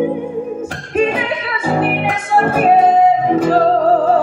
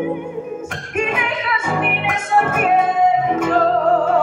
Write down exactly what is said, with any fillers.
y dejas mi desaliento.